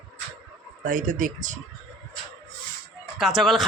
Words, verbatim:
তাই তো দেখছি কাঁচা কলা